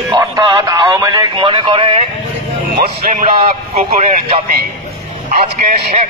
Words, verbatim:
অর্থাৎ আওয়ামী লীগ মনে করে মুসলিমরা কুকুরের জাতি। আজকে শেখ